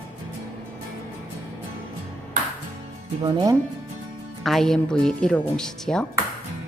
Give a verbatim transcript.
이번엔 아이엠브이 일오공 씨지요.